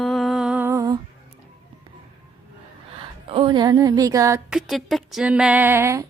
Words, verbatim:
오려는 비가 그칠 때쯤에